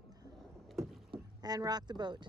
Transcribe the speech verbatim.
and rock the boat.